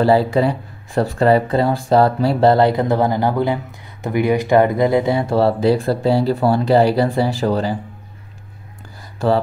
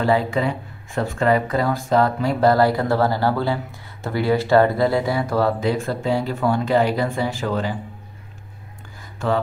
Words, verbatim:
Like करें, subscribe करें और साथ में बेल आइकन दबाना ना भूलें। तो वीडियो स्टार्ट कर लेते हैं। तो आप देख सकते हैं कि फ़ोन के आइकन्स हैं शो हो रहे हैं। तो आप